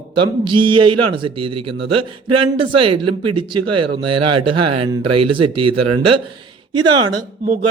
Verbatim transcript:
മൊത്തം G ഐയിലാണ് set ചെയ്തിരിക്കുന്നത്. രണ്ട് സൈഡിലും പിടിച്ച് കയറുന്നതിനായിട്ട് ഹാൻഡ് റെയിൽ സെറ്റ് ചെയ്തിട്ടുണ്ട്. ഇതാണ് മുകൾ